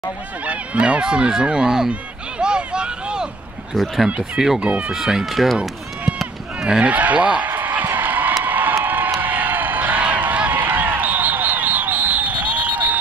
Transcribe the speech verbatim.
Nelson is on to attempt a field goal for Saint Joe, and it's blocked.